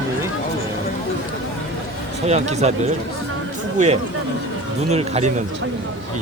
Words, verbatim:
서양 기사들 투구에 눈을 가리는 이